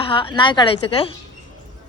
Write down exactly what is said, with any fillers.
हा नाही काढायचं काय